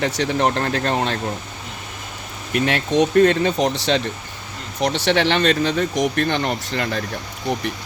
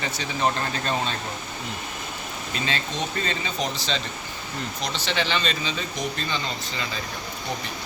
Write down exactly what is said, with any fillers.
Touch ചെയ്തിട്ട് ഓട്ടോമാറ്റിക്കായി on ആയിക്കോളും. പിന്നെ കോപ്പി വരുന്നത് ഫോട്ടോസ്റ്റാറ്റ്. ഫോട്ടോസ്റ്റാറ്റ് എല്ലാം വരുന്നത് കോപ്പി എന്ന് പറഞ്ഞ ഓപ്ഷനിലുണ്ടായിരിക്കാം. കോപ്പി